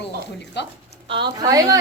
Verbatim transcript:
돌릴까? 아, 가위바위보.